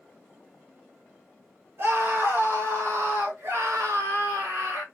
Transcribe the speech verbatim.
(no speech)